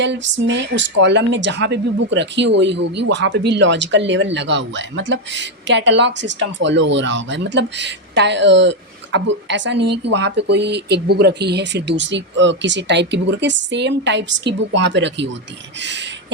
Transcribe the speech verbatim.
सेल्फ्स में उस कॉलम में जहाँ पे भी बुक रखी हुई होगी वहाँ पे भी लॉजिकल लेवल लगा हुआ है, मतलब कैटलॉग सिस्टम फॉलो हो रहा होगा। मतलब अब ऐसा नहीं है कि वहाँ पे कोई एक बुक रखी है फिर दूसरी किसी टाइप की बुक रखी है, सेम टाइप्स की बुक वहाँ पे रखी होती है।